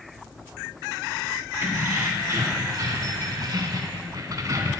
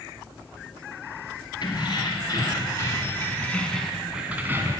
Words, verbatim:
(no speech)